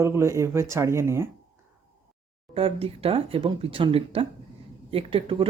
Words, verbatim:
গুলো এভাবে ছাড়িয়ে নিয়ে ওটার দিকটা এবং পিছন দিকটা একটু একটু করে